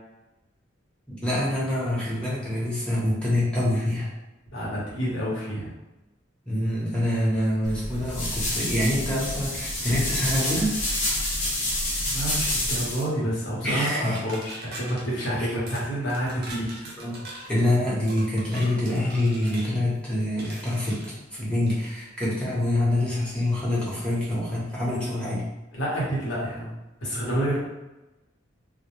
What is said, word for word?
لا انا انا خلي بالك انا لسه مبتدئ قوي فيها. لا انا تقيل قوي فيها. مم، انا انا اسمه ده كنت يعني انت اصلا لعبت سنه اولى. لا مش الدرجة دي، بس هو بصراحة ما اعرفهاش عشان ما اكدبش عليك، كنت حاسس ان انا عندي فيه. لا لا دي كانت لعيبه الاهلي اللي طلعت آه، احترفت في البنج. كانت بتلعب وهي عندها تسع سنين وخدت افريقيا وخدت عملت شغل عالي. لا اكيد لا يعني، بس خلي بالك